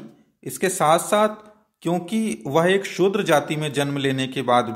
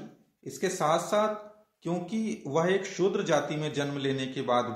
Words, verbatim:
इसके साथ साथ क्योंकि वह एक शूद्र जाति में जन्म लेने के बाद